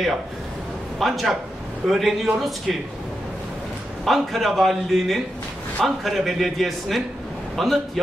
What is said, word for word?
yaptık. Ancak öğreniyoruz ki Ankara Valiliği'nin, Ankara Belediyesi'nin anıt